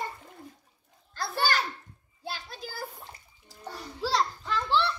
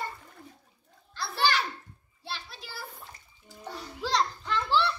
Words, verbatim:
Afgan, ya aku juga. Gua, Hangkok.